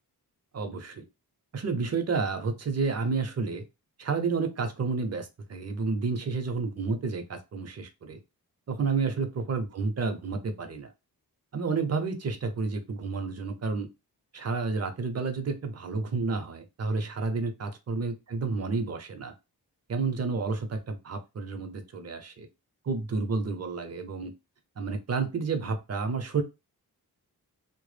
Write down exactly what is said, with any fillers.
অবশ্যই। আসলে বিষয়টা হচ্ছে যে আমি আসলে সারাদিন অনেক কাজকর্ম নিয়ে ব্যস্ত থাকি এবং দিন শেষে যখন ঘুমোতে যাই কাজকর্ম শেষ করে, তখন আমি আসলে প্রপার ঘুমটা ঘুমাতে পারি না। আমি অনেকভাবেই চেষ্টা করি যে একটু ঘুমানোর জন্য। কারণ সারা রাতের বেলা যদি একটা ভালো ঘুম না হয়, তাহলে সারাদিনের কাজকর্মে একদম মনেই বসে না। কেমন যেন অলসতা একটা ভাব শরীরের মধ্যে চলে আসে। খুব দুর্বল, দুর্বল লাগে এবং আ মানে ক্লান্তির যে ভাবটা আমার শরী